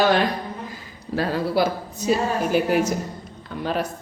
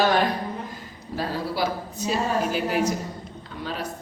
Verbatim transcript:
നമുക്ക് കുറച്ച് ഇതിലേക്ക് വെച്ചു അമ്മ റസ്